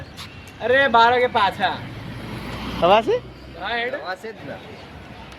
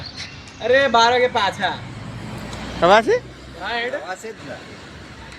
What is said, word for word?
અરે બાર વાગે પાછા હવાશે? હા હેડ હવાશે જ.